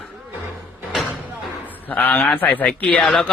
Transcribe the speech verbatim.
งานใส่สายเกียร์แล้วก็